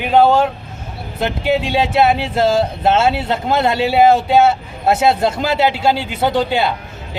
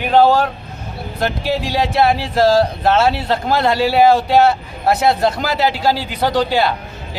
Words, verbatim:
शरीरावर चटके दिल्याच्या आणि जाळानी जखमा झालेल्या होत्या, अशा जखमा त्या ठिकाणी दिसत होत्या।